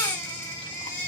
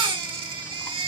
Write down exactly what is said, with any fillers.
(no speech)